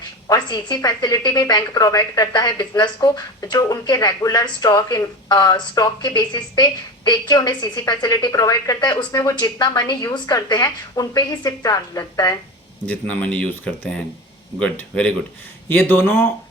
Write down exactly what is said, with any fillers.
और CC facility भी bank provide करता है बिजनेस को, जो उनके रेगुलर स्टॉक स्टॉक के बेसिस पे देख के उन्हें सीसी फैसिलिटी प्रोवाइड करता है। उसमें वो जितना मनी यूज करते हैं उन पे ही सिर्फ चार्ज लगता है, जितना मनी यूज करते हैं। Good, very good. ये दोनों